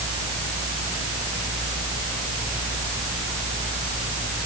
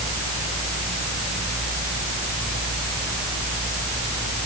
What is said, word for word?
(no speech)